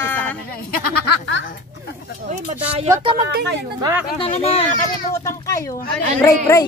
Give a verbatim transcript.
Isahan na lang. Uy, madaya. Huwag ka magganyan. Bakit na naman? Nakalimutan kayo. Rape, rape.